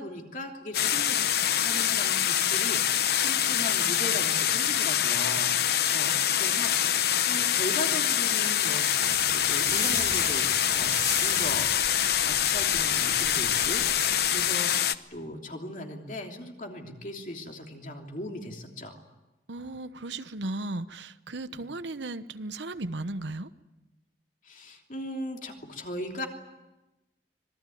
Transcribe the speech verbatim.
보니까 그게 하는 사람들이 심심한 무대라는 게 생기더라고요. 어, 그래서 결과적으로는 뭐 이런 정도도 좀 더 아스팔트는 느낌도 있고, 그래서 또 적응하는데 소속감을 느낄 수 있어서 굉장한 도움이 됐었죠. 어, 그러시구나. 그 동아리는 좀 사람이 많은가요? 음, 저, 저희가